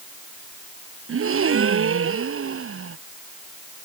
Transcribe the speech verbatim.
(no speech)